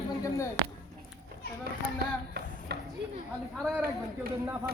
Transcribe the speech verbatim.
কেমনে সামনে খালি খাড়ায় রাখবেন কেউ না